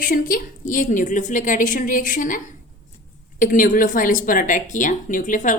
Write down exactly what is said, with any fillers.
Reaction की, ये एक न्यूक्लियोफिलिक एडिशन रिएक्शन है। एक न्यूक्लियोफाइल इस पर अटैक किया, न्यूक्लियोफाइल